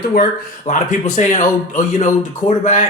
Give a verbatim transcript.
to work. A lot of people saying, oh, oh, you know, the quarterback